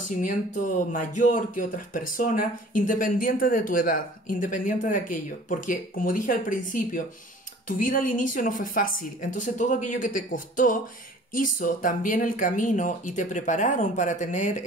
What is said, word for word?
conocimiento mayor que otras personas, independiente de tu edad, independiente de aquello. Porque, como dije al principio, tu vida al inicio no fue fácil. Entonces, todo aquello que te costó hizo también el camino y te prepararon para tener